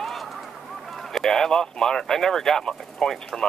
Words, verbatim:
Yeah, I lost monitor. I never got my points for my